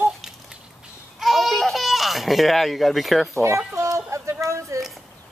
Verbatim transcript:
Yeah, you gotta be careful. Careful of the roses.